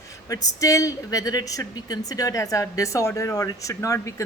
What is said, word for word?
But still, whether it should be considered as a disorder or it should not be